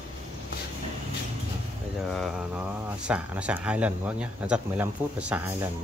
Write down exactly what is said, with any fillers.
Bây giờ nó xả nó xả hai lần các bác nhé, nó giật mười lăm phút và xả hai lần.